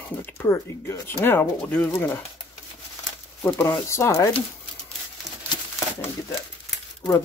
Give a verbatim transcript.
Looks pretty good. So now what we'll do is we're going to flip it on its side and get that